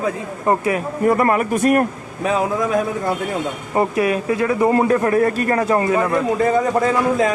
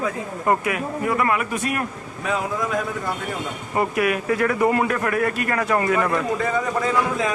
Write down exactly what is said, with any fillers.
ਭਾਜੀ ਓਕੇ ਨਹੀਂ ਉਹਦਾ ਮਾਲਕ ਤੁਸੀਂ ਹੋ? ਮੈਂ ਆਉਂਦਾ ਤਾਂ ਮੈਂ ਦੁਕਾਨ ਤੇ ਨਹੀਂ ਆਉਂਦਾ। ਓਕੇ ਤੇ ਜਿਹੜੇ ਦੋ ਮੁੰਡੇ ਫੜੇ ਆ ਕੀ ਕਹਿਣਾ ਚਾਹੋਗੇ ਇਹਨਾਂ ਬਾਰੇ? ਮੁੰਡੇ ਕਹਿੰਦੇ ਫੜੇ ਇਹਨਾਂ ਨੂੰ